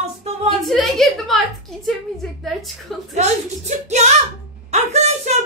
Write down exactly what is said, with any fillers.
Hasta var. İçine girdim artık, içemeyecekler çikolatayı. Ya küçük ya. Arkadaşlar